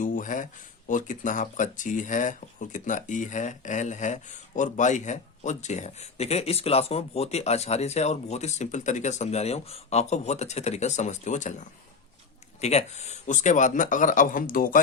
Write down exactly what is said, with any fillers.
You है और कितना आपका जी है और कितना ई है, एल है और वाई है और जे है। देखिए इस क्लास को मैं बहुत ही आसानी से और बहुत ही सिंपल तरीके से समझा रही हूँ, आपको बहुत अच्छे तरीके से समझते हुए चलना, ठीक है। उसके बाद में अगर अब हम दो का